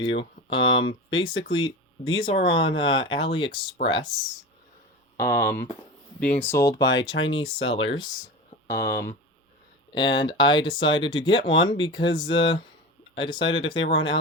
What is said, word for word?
you. Um, basically, these are on uh, AliExpress, um, being sold by Chinese sellers, um, and I decided to get one because uh, I decided if they were on AliExpress,